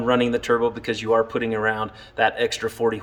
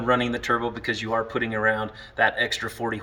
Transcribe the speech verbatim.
running the turbo because you are putting around that extra forty